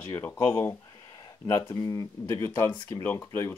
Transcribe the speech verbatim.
rockową na tym debiutanckim longplayu